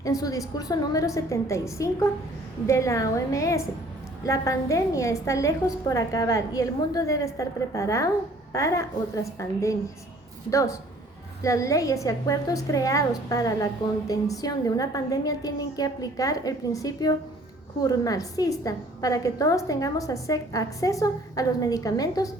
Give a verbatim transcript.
En su discurso número setenta y cinco de la O M S, la pandemia está lejos por acabar y el mundo debe estar preparado para otras pandemias. dos. Las leyes y acuerdos creados para la contención de una pandemia tienen que aplicar el principio Hurmarxista para que todos tengamos acceso a los medicamentos